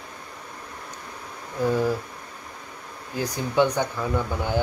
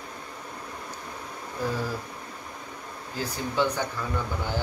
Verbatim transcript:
ये सिंपल सा खाना बनाया